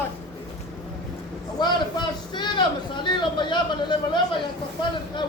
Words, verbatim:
ว่าฟ้าสตีนมาสาลีลมบายาบาเลเลมาเลบายาตกไปเลย